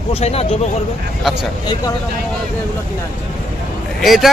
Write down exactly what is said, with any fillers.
পোষায় না, জবে করবে। আচ্ছা, এই কারণে আমরা এগুলো কিনা। এটা